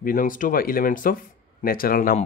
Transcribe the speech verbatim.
belongs to the elements of natural number.